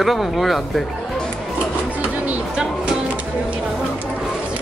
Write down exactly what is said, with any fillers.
여러분 보면 안 돼. 영수증이 입장권 비용이라서